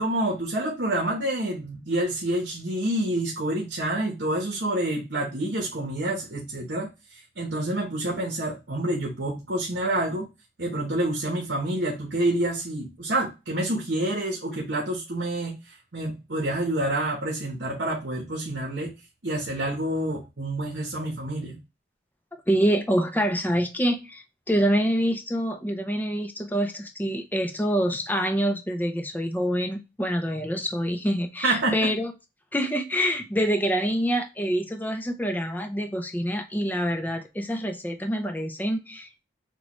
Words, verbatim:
Como tú sabes, los programas de D L C H D y Discovery Channel y todo eso sobre platillos, comidas, etcétera. Entonces me puse a pensar, hombre, yo puedo cocinar algo, de pronto le guste a mi familia. ¿Tú qué dirías? Si, o sea, ¿qué me sugieres o qué platos tú me, me podrías ayudar a presentar para poder cocinarle y hacerle algo, un buen gesto a mi familia? Oye, Oscar, ¿sabes qué? Yo también he visto, yo también he visto todos estos, ti- estos años desde que soy joven, bueno, todavía lo soy, pero desde que era niña he visto todos esos programas de cocina y la verdad, esas recetas me parecen